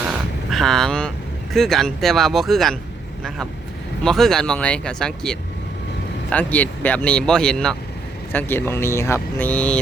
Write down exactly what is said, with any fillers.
หางคือกันแต่ว่าบ่คือกันนะครับบ่คือกันมองไหนก็สังเกตสังเกตแบบนี้บ่เห็นเนาะสังเกตมองนี้ครับนี่